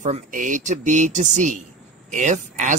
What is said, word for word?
from A to B to C if, as